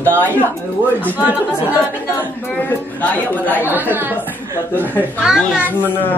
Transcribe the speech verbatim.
Daya. Akala kasi namin number. Daya, madaya. Angas. Angas.